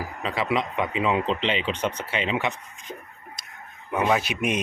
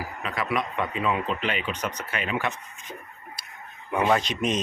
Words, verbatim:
นะครับเนาะฝากพี่น้องกดไลค์กด ซับสไครบ์ น้ำครับหวังว่าคลิปนี้